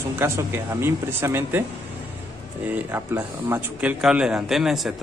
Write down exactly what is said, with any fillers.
Es un caso que a mí precisamente eh, machuqué el cable de la antena y se